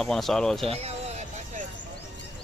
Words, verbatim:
પણ સારો છે।